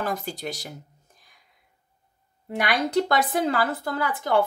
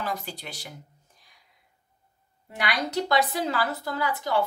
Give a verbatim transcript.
Of situation. Ninety percent মানুষ তোমরা আজকে